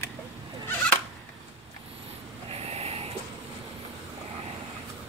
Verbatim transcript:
(no speech)